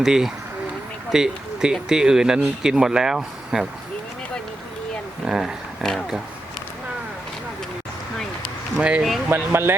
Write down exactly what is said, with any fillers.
ที่ที่ที่ที่อื่นนั้นกินหมดแล้วครับทีนี้ไม่ค่อยมีทุเรียนอ่าอ่าครับไม่มันมัน